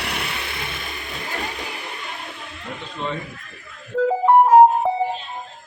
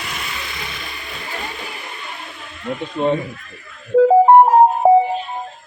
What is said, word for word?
Motor slow.